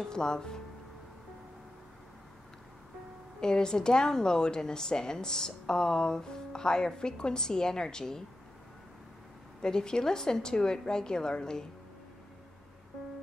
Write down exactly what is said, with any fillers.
of love. It is a download, in a sense, of higher frequency energy that if you listen to it regularly,